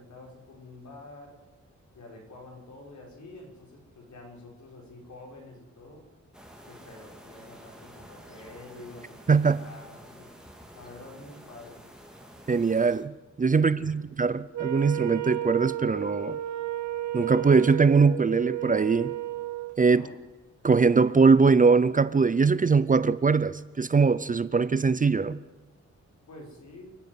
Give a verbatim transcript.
empezaban a poner un bar, y adecuaban todo y así, entonces pues ya nosotros así jóvenes y todo, pues, Genial. Yo siempre quise tocar algún instrumento de cuerdas, pero no, nunca pude. De hecho, tengo un ukulele por ahí eh, cogiendo polvo y no, nunca pude. Y eso que son cuatro cuerdas, que es como, se supone que es sencillo, ¿no? pues sí,